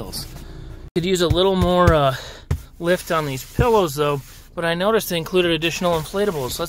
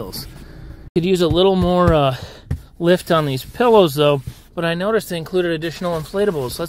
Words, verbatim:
Could use a little more uh, lift on these pillows though, but I noticed they included additional inflatables. Let's